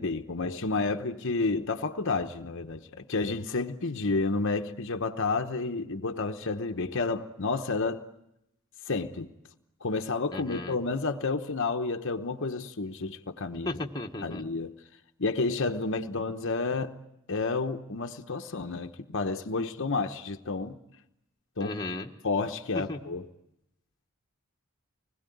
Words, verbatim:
Bacon, mas tinha uma época que, da faculdade, na verdade, que a gente sempre pedia, ia no Mac, pedia batata e, e botava esse cheddar bacon, que era, nossa, era sempre. Começava a comer, pelo Uhum. menos até o final, ia ter alguma coisa suja, tipo a camisa, ali. E aquele cheddar do McDonald's é, é o- uma situação, né? Que parece molho de tomate, de tão, tão Uhum. forte que é a cor.